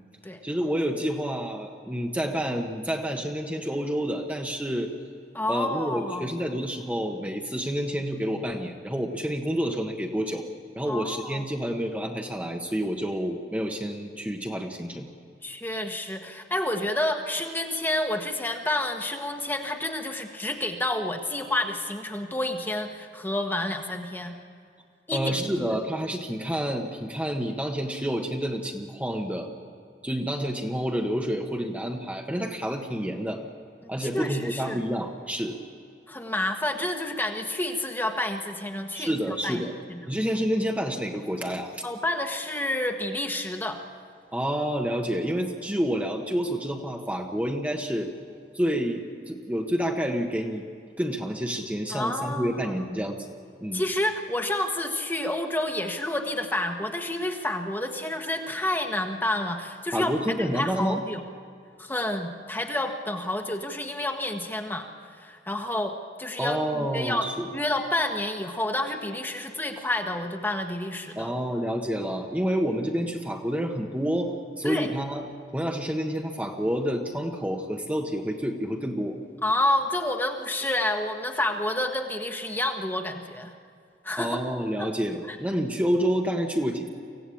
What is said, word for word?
对。其实我有计划，嗯，再办再办申根签去欧洲的，但是，呃，因为我学生哦。在读的时候，每一次申根签就给了我半年，然后我不确定工作的时候能给多久，然后我时间计哦。划又没有安排下来，所以我就没有先去计划这个行程。确实，哎，我觉得申根签，我之前办申根签，它真的就是只给到我计划的行程多一天和晚两三天，一呃，点意义都是的，它还是挺看挺看你当前持有签证的情况的，就你当前的情况或者流水或者你的安排，反正它卡的挺严的，而且不确同国家不一实是样，是。很麻烦，真的就是感觉去一次就要办一次签证，去一次是的，是的。要办一次签证。你之前申根签办的是哪个国家呀？哦，我办的是比利时的。哦，了解。因为据我了，据我所知的话，法国应该是最最有最大概率给你更长一些时间，像三个月、半年这啊，样子。嗯。其实我上次去欧洲也是落地的法国，但是因为法国的签证实在太难办了，就是要法国签证难排队排办吗？好久，很排队要等好久，就是因为要面签嘛，然后就是要预约，哦，要是。约到半年以后。当时比利时是最快的，我就办了比利时的。哦，了解了。因为我们这边去法国的人很多，所以它对。同样是申根签，它法国的窗口和 slot 也会最也会更多。哦，这我们不是哎，我们法国的跟比利时一样多感觉。哦，了解了。那你去欧洲大概去过几